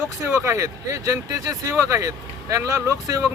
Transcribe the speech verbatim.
लोकसेवक आहेत, हे जनतेचे सेवक आहेत, त्यांना लोकसेवक